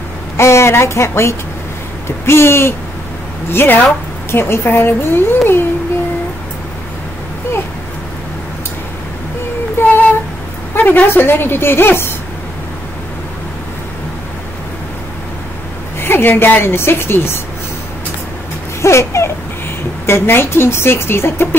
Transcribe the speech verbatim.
And I can't wait to be, you know, can't wait for Halloween. And, uh, yeah. And, uh, I've been also learning to do this. I learned that in the sixties. The nineteen sixties, like the